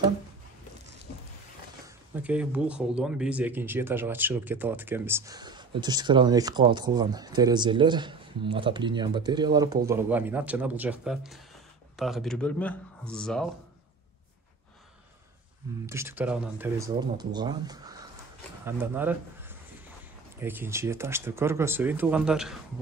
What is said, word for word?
Окей, бұл холлдан біз екінші этажға шығып кете алат екенбіз. Түштік тарауынан екі қабат қылған терезелер, отопление батареялары, полдары ламинат. Жана бұл жақта тағы бір бөлме, зал. Түштік тарауынан терезе орнатылған. Андан ары екінші этажды көргөзейін туғандар.